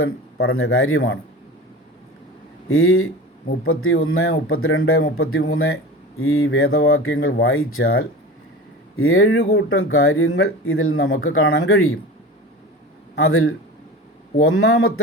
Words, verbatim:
പറഞ്ഞ കാര്യമാണ്. ഈ മുപ്പത്തി ഒന്ന് മുപ്പത്തിരണ്ട് മുപ്പത്തി മൂന്ന് ഈ വേദവാക്യങ്ങൾ വായിച്ചാൽ ഏഴ് കൂട്ടം കാര്യങ്ങൾ ഇതിൽ നമുക്ക് കാണാൻ കഴിയും. അതിൽ ഒന്നാമത്തെ